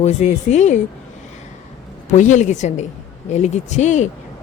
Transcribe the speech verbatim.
పోసేసి పొయ్యి వెలిగించండి. వెలిగించి